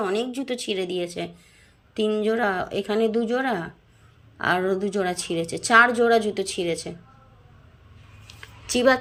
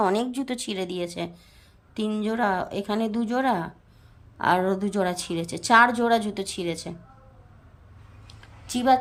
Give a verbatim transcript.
অনেক জুতো ছিঁড়ে দিয়েছে, তিন জোড়া, এখানে দু জোড়া আরও দু জোড়া ছিঁড়েছে, চার জোড়া জুতো ছিঁড়েছে। চিবা